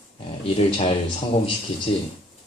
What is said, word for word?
일을 잘 성공시키지